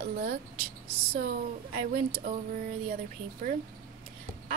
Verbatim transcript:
looked, so I went over the other paper.